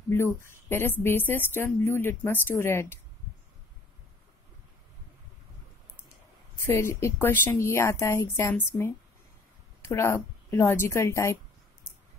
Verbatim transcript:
blue, whereas bases turn blue litmus to red. फिर एक question ये आता है एग्जाम्स में, थोड़ा लॉजिकल टाइप,